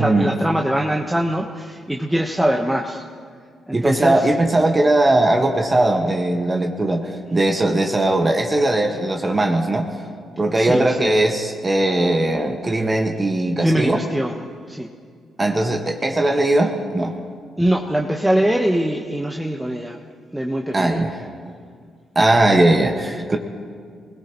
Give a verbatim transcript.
la trama te va enganchando y tú quieres saber más. Entonces, yo, pensaba, yo pensaba que era algo pesado de la lectura de, eso, de esa obra. Esta es la de Los Hermanos, ¿no? Porque hay sí, otra sí. que es eh, Crimen y Castigo. Crimen y Castigo, sí. Ah, entonces, ¿esa la has leído? No. No, la empecé a leer y, y no seguí con ella, de muy pequeño. Ah, ah ya, ya.